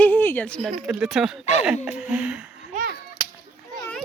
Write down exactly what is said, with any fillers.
እያልሽ እንዳትቀልተው